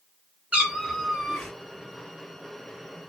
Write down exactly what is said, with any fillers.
(no speech)